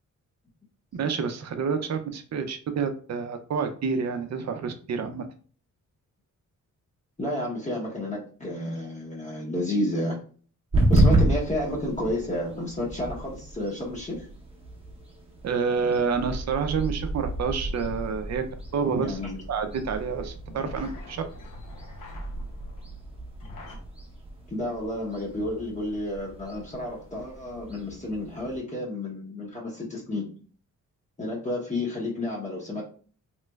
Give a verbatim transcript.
ماشي، بس خلي بالك شرم الشيخ دي هت- هتقع كتير، يعني تدفع فلوس كتير عامة. لا يا عم، في اماكن هناك آه، لذيذه يعني. وسمعت ان هي فيها اماكن كويسه يعني، ما سمعتش عنها خالص آه، شرم الشيخ. آه، أنا الصراحة شرم الشيخ ما رحتهاش، آه، هي كانت طابة بس يعني عديت عليها. بس أنت تعرف أماكن في شرم؟ لا والله، لما بيقول لي بيقول لي انا بصراحه رحتها من بس من حوالي كام، من من خمس ست سنين. هناك بقى في خليج نعمه، لو سمعت